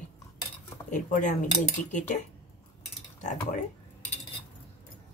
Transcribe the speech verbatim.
এরপরে আমি লেচি কেটে তারপরে